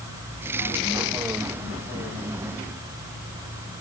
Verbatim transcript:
(no speech)